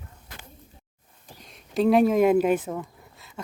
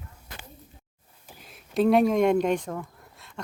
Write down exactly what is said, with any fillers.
Tingnan nyo yan guys, oh.